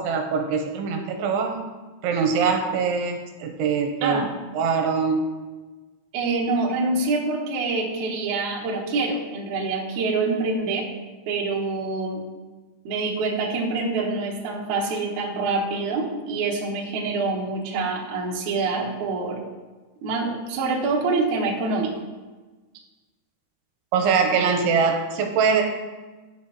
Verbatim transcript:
O sea, ¿por qué si terminaste el trabajo? ¿Renunciaste? ¿Te, te Ah, ocuparon? eh, no, renuncié porque quería, bueno, quiero, en realidad quiero emprender, pero me di cuenta que emprender no es tan fácil y tan rápido y eso me generó mucha ansiedad por, ma- sobre todo por el tema económico. O sea, que la ansiedad se puede